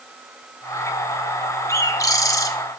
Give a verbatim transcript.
(no speech)